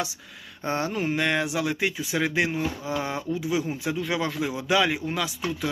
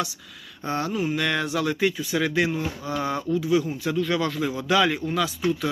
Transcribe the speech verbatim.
ну, не залетить у середину у двигун. Це дуже важливо. Далі у нас тут